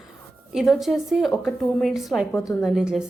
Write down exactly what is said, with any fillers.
ఇది వచ్చేసి ఒక టూ మినిట్స్లో అయిపోతుందండి చేసి.